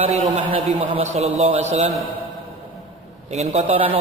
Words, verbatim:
Dari rumah Nabi Muhammad sallallahu alaihi wasallam dengan kotoran